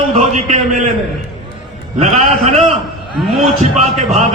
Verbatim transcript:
उद्धव जी के एमएलए ने लगाया था ना, मुंह छिपा के भाग